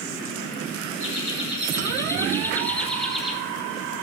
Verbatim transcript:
(no speech)